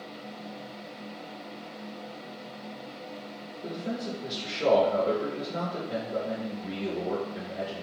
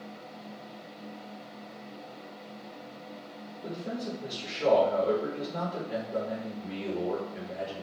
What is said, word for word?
The defense of Mister Shaw, however, does not depend on any real or imaginary